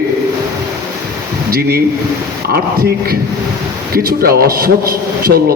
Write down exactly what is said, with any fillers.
যিনি আর্থিক কিছুটা অসচ্ছল